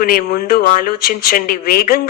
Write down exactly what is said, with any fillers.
చేసుకునే ముందు ఆలోచించండి. వేగంగా